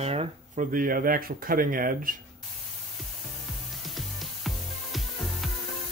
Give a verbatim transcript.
for the, uh, the actual cutting edge.